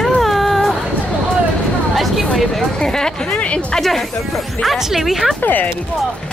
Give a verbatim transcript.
I just keep waving. I don't even introduce myself properly. Actually, we haven't. What?